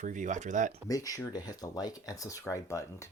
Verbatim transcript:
preview after that. Make sure to hit the like and subscribe button to